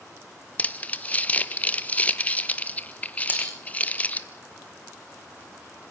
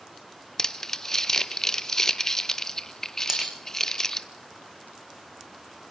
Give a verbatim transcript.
(no speech)